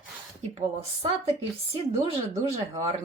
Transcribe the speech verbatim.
І полосатики всі дуже-дуже гарні.